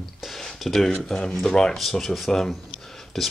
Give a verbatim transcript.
to do um, the right sort of um,